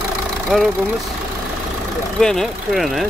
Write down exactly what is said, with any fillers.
Arabamız Renault Grenade.